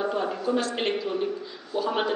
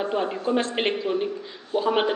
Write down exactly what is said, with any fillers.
laboratoire du commerce électronique boo xamante